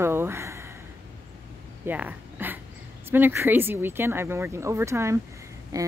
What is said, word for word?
So yeah, it's been a crazy weekend. I've been working overtime, and